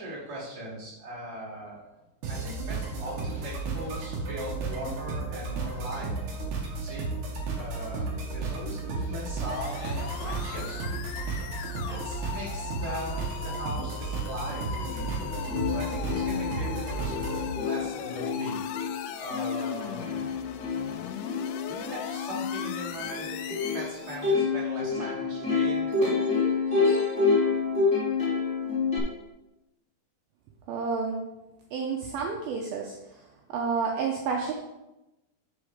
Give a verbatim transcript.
Your questions. Uh, I think many obstacles build warmer and more light. See, uh, there's always movement, sound, and reflections. It makes the, the house alive. So I think this can be built less lonely. Uh, do you have something in your mind that it makes families spend less time on screen? Uh, in some cases, uh, especially